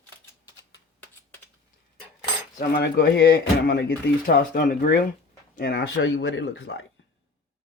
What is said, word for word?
So I'm going to go ahead and I'm going to get these tossed on the grill, and I'll show you what it looks like.